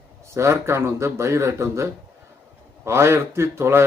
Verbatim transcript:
ஷேர்கான் வந்து by rate வந்து ஆயிரத்தி தொள்ளாயிரத்தி